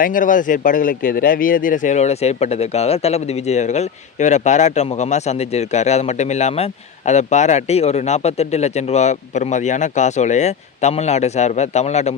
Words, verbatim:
பயங்கரவாத செயற்பாடுகளுக்கு எதிராக வீரதீர செயலோடு செயல்பட்டதுக்காக தளபதி விஜய் அவர்கள் இவரை பாராட்டுற முகமாக சந்திச்சிருக்காரு. அது மட்டும் இல்லாமல் அதை பாராட்டி ஒரு நாற்பத்தெட்டு லட்சம் ரூபா பெறுமதியான காசோலையை தமிழ்நாடு சார்பாக தமிழ்நாடு